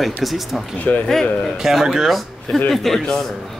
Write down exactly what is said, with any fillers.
Because he's talking. Should I hit hey, a camera girl? Should I hit a Norton or?